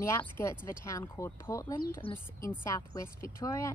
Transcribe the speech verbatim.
the outskirts of a town called Portland in southwest Victoria.